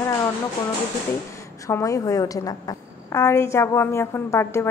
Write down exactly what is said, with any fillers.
আর অন্য কোনো কিছুতেই সময়ই হয়ে ওঠে না। আর এই যাব আমি এখন বার্থডে